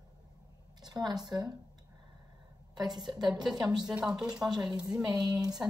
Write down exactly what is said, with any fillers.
C'est pas mal ça. Fait que c'est ça. D'habitude, comme je disais tantôt, je pense que je l'ai dit, mais ça